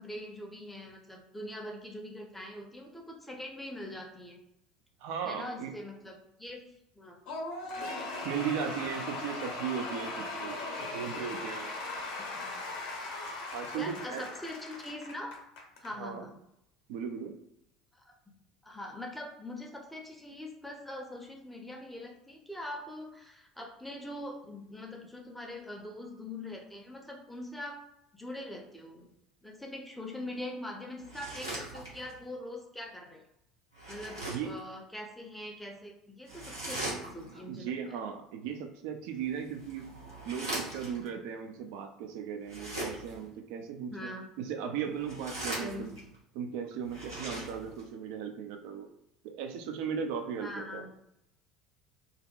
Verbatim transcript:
खबरें जो भी हैं मतलब दुनिया भर की जो भी घटनाएँ होती हैं, वो तो कुछ सेकंड में ही मिल जाती हैं। है ना? हाँ, ये इससे मतलब ये हाँ। मिल भी जाती है, कुछ में सब्ज़ी होती है, कुछ में घूमते होते हैं। आजकल यार अ, तो सबसे अच्छी चीज़ ना हाँ, हाँ, हाँ, हाँ। बोलो, बोलो। हाँ, मतलब मुझे सबसे अच्छी चीज़ बस अ, सोशल मीडिया में ये लगती है कि आप अपने जो मतलब जो तुम्हारे अ, दोस्त दूर रहते हैं मतलब उनसे आप जुड़े रहते हो। मतलब सिर्फ़ एक सोशल मीडिया एक माध्यम है जिससे आप देख सकते हो कि यार वो रोज़ क्या कर रहे हैं। मतलब ये अ, कैसे हैं, कैसे ये तो सबसे अच्छी चीज़ होती है मुझे ये लगता है। हाँ, ये सबसे अच्छी चीज़ है क्योंकि लोग कितना दूर रहते हैं, उनसे बात कैसे करें, वो कैसे हैं, उनसे कैसे पूछें। हाँ, जैसे अभी अपन लोग बात कर रहे हैं, तुम वही। तुम कैसे हो, मैं कैसे जानता, अगर सोशल मीडिया हेल्प नहीं करता तो। तो ऐसे सोशल मीडिया काफ़ी हेल्प हाँ, करता है। हाँ।